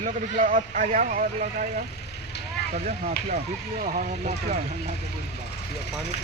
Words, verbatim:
लोग भी खिलाओ, आ जाओ और लड़का आएगा, कर जाओ, हाँ खिलाओ, हाँ हाँ पानी